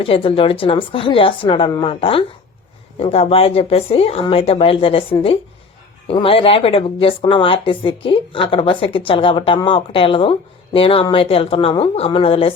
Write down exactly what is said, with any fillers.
చేతులు జోడించి నమస్కారం చేస్తున్నాడు అనమాట. ఇంకా బాయ్ చెప్పేసి అమ్మ అయితే బయలుదేరేసింది. ఇంక మరి ర్యాపిడో బుక్ చేసుకున్నాం ఆర్టీసీకి. అక్కడ బస్ ఎక్కించాలి కాబట్టి అమ్మ ఒకటే వెళ్ళదు, నేను అమ్మ అయితే వెళ్తున్నాము. అమ్మని వదిలేసి